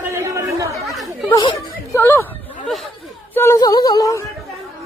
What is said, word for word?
চলো চলো চলো চলো চলো